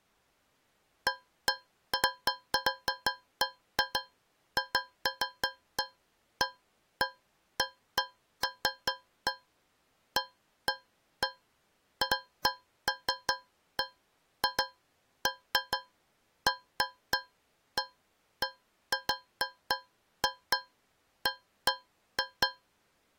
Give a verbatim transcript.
(no speech)